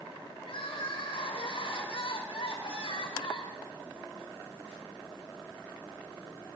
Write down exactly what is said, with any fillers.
(no speech)